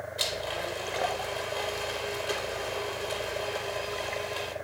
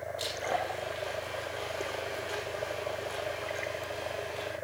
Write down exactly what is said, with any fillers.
(no speech)